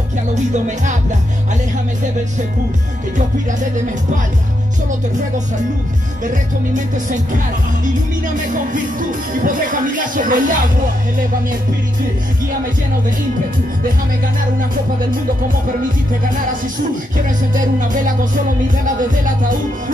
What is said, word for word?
que al oído me habla. Aléjame de Belzebú, que yo piraré de mi espalda. Solo te ruego salud, de resto mi mente se encara. Ilumíname con virtud y podré caminar sobre el agua. Eleva mi espíritu, guíame lleno de ímpetu. Déjame ganar una copa del mundo como permitiste ganar a Sisu. Quiero encender una vela con solo mi vela desde el ataúd.